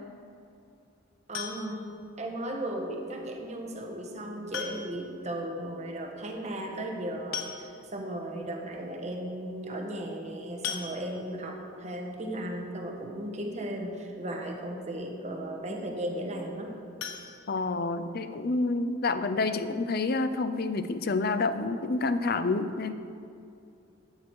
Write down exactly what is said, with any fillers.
Ờ, em mới vừa bị cắt giảm nhân sự xong chị, từ hồi đợt tháng ba tới giờ, xong rồi đợt này là em ở nhà nè, xong rồi em học thêm tiếng Anh, xong rồi cũng kiếm thêm vài công việc uh, bán thời gian để làm đó. Ờ, thế cũng dạo gần đây chị cũng thấy thông tin về thị trường lao động cũng căng thẳng.